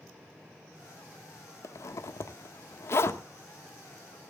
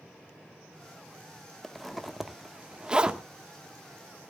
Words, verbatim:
(no speech)